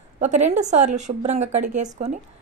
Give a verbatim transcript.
ఒక రెండు సార్లు శుభ్రంగా కడిగేసుకొని